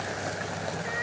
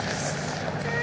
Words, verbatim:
(no speech)